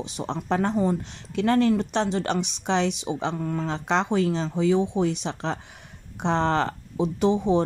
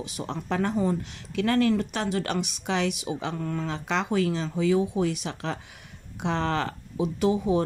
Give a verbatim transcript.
So ang panahon kinanindutan jud ang skies ug ang mga kahoy nga huyuhoy sa ka, ka udtohon